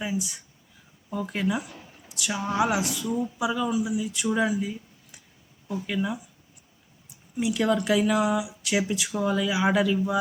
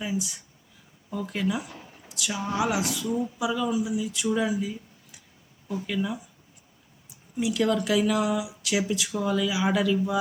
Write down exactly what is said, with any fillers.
Friends. ఓకేనా, చాలా సూపర్గా ఉంటుంది, చూడండి. ఓకేనా, మీకు ఎవరికైనా చేయించుకోవాలి, ఆర్డర్ ఇవ్వాలి